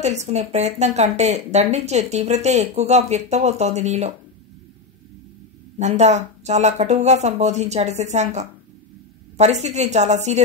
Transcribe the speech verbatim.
తెలుసుకునే ప్రయత్నం కంటే దండించే తీవ్రతే ఎక్కువగా వ్యక్తమవుతోంది నీలో. నంద చాలా కటువుగా సంబోధించాడు శశాంక. పరిస్థితిని చాలా సీరియస్